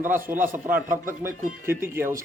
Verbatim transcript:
पंद्रह सोलह सत्रह अठारह तक मैं खुद खेती किया।